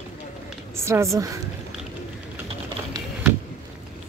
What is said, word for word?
сразу.